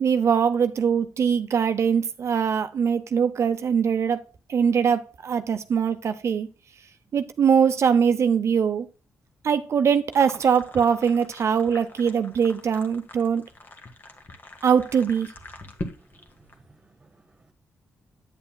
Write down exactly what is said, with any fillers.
We walked through tea gardens, uh, met locals, and ended up ended up at a small cafe with most amazing view. I couldn't uh, stop laughing at how lucky the breakdown turned out to be.